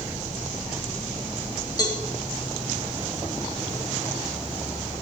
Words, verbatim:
(no speech)